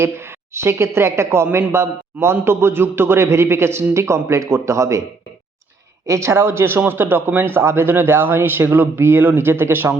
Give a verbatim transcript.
সেক্ষেত্রে একটা কমেন্ট বা মন্তব্য যুক্ত করে ভেরিফিকেশনটি কমপ্লিট করতে হবে। এছাড়াও যে সমস্ত ডকুমেন্টস আবেদনে দেওয়া হয়নি সেগুলো বিএলও নিজে থেকে